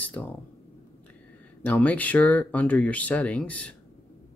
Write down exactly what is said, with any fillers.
install. Now make sure under your settings